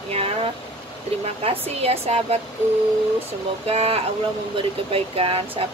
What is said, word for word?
Ya, terima kasih ya sahabatku. Semoga Allah memberi kebaikan.